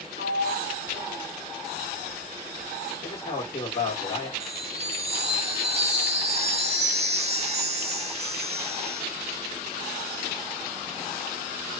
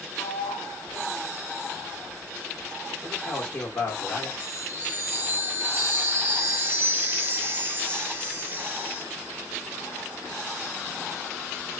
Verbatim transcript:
Look at how I feel about that.